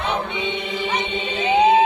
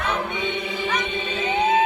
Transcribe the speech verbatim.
Amin.